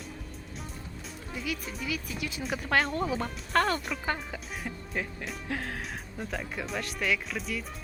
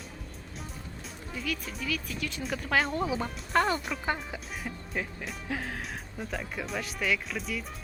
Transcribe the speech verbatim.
Дивіться, дивіться, дівчинка тримає голуба, а в руках. Ну так, бачите, як радіють